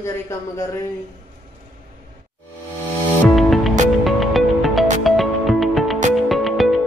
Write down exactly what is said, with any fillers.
ਘਰੇ ਕੰਮ ਕਰ ਰਹੇ ਨੇ।